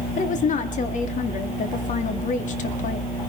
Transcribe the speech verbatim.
But it was not till eight hundred that the final breach took place.